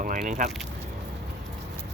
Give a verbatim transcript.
หน่อยนึงครับ